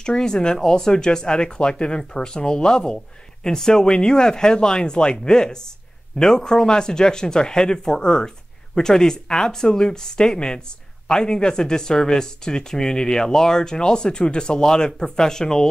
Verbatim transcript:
industries and then also just at a collective and personal level. And so when you have headlines like this, no coronal mass ejections are headed for Earth, which are these absolute statements, I think that's a disservice to the community at large and also to just a lot of professional